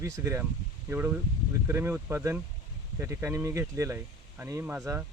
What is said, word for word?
वीस ग्रॅम एवढं विक्रमी उत्पादन त्या ठिकाणी मी घेतलेलं आहे आणि माझा